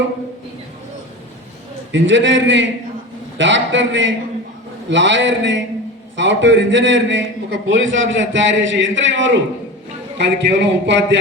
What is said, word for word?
ఇంజనీర్ని, డాక్టర్ని, లాయర్ని, సాఫ్ట్వేర్ ఇంజనీర్ని, ఒక పోలీస్ ఆఫీసర్ తయారు చేసే యంత్రం ఎవరు? అది కేవలం ఉపాధ్యాయులు.